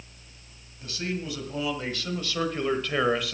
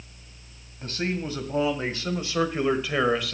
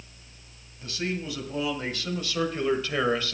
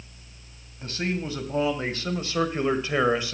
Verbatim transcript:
The scene was upon the semicircular terrace